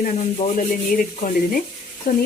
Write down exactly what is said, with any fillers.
ನಾನೊಂದು ಬೌಲಲ್ಲಿ ನೀರು ಇಟ್ಕೊಂಡಿದ್ದೀನಿ. ಸೊ